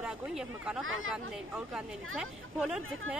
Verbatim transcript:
Ռագոն եւ մկանոտ օրգաններ օրգաններից է բոլոր ձկները